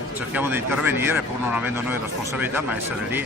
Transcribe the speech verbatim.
cerchiamo di intervenire pur non avendo noi responsabilità, ma essere lì